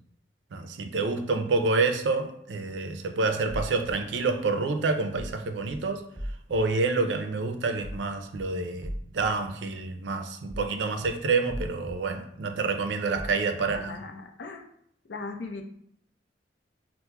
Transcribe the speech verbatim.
No, si te gusta un poco eso, eh, se puede hacer paseos tranquilos por ruta con paisajes bonitos, o bien lo que a mí me gusta, que es más lo de downhill, más, un poquito más extremo, pero bueno, no te recomiendo las caídas para nada. ¿Las has vivido?